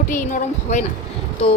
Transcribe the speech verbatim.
রুটি নরম হয় না। তো